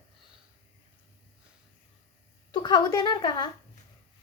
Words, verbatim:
तू खाऊ देणार का हा?